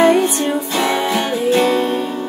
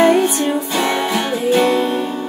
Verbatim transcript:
way too far.